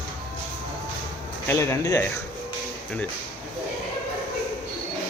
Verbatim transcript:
അല്ലേ രണ്ട് ചായ രണ്ട്